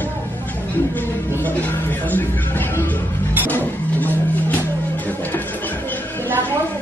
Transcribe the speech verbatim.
대박.